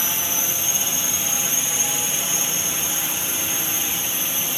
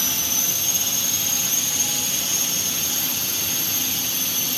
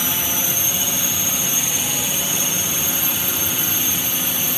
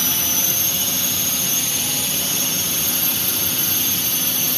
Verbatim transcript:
(no speech)